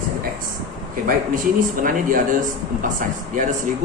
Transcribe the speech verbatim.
X. Okay, baik, mesin ini sebenarnya dia ada empat size. Dia ada seribu